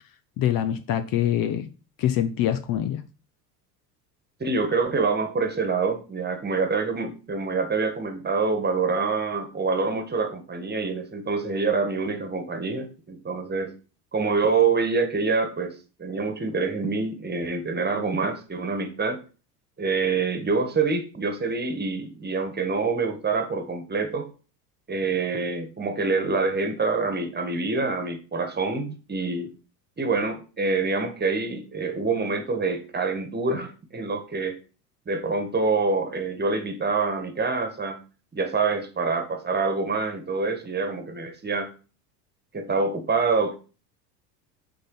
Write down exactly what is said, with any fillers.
de la amistad que, que sentías con ella. Sí, yo creo que va más por ese lado. Ya, como ya te había, com- como ya te había comentado, valoraba o valoro mucho la compañía y en ese entonces ella era mi única compañía. Entonces, como yo veía que ella pues tenía mucho interés en mí, eh, en tener algo más que una amistad, eh, yo cedí, yo cedí y, y aunque no me gustara por completo, eh, como que le- la dejé entrar a mi, a mi vida, a mi corazón y, y bueno, eh, digamos que ahí eh, hubo momentos de calentura en los que de pronto eh, yo la invitaba a mi casa, ya sabes, para pasar algo más y todo eso, y ella como que me decía que estaba ocupado,